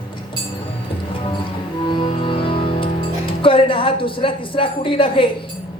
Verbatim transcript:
कर्ण हा दुसरा तिसरा कुणी नव्हे,